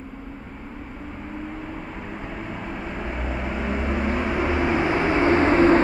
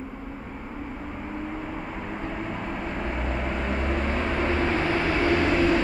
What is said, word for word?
(no speech)